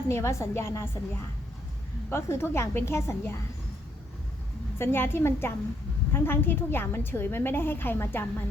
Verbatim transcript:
เนวสัญญานาสัญญาก็คือทุกอย่างเป็นแค่สัญญาสัญญาที่มันจำทั้งๆที่ทุกอย่างมันเฉยมันไม่ได้ให้ใครมาจำมัน